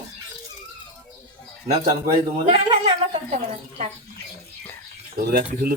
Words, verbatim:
না চান করাই তোমার না না না আমার করতে হবে না থাক তোমরা কি সুন্দর